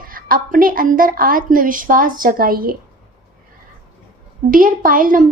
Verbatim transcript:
अपने अंदर आत्मविश्वास जगाइए। Dear pile number